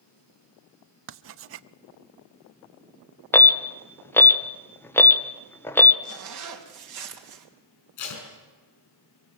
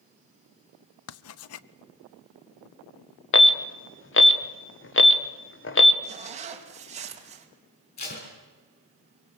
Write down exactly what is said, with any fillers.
(no speech)